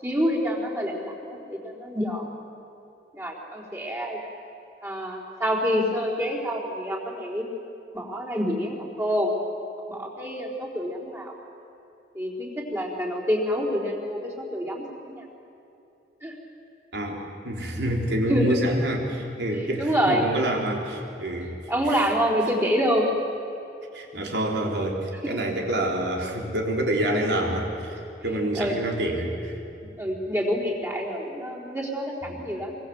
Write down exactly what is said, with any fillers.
xíu để cho nó hơi lạnh lạnh á, để cho nó giòn. Rồi ông sẽ à, sau khi sơ chế xong thì ông có thể bỏ ra dĩa hoặc tô, hoặc bỏ cái sốt dầu giấm vào. Thì khuyến khích là lần đầu tiên nấu thì nên mua cái sốt dầu giấm sẵn nha. À, thì mua mua sẵn ha. Ừ, chứ Đúng rồi, mình đâu có làm mà. Ừ. ông muốn làm không thì tôi chỉ luôn. À, thôi thôi thôi, cái này chắc là tôi không có thời gian để làm á, cho mình mua sẵn cho Ừ, nó tiện. ừ giờ cũng hiện đại rồi, nó cái sốt nó sẵn nhiều lắm.